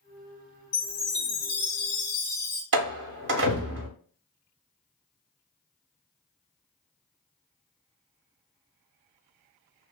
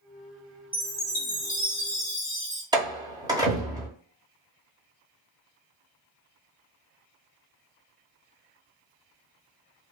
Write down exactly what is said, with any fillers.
(no speech)